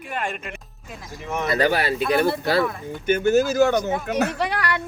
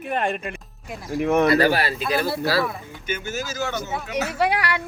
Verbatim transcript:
എന്താ പാൻറ്റിക്കല് ബുക്കാണ്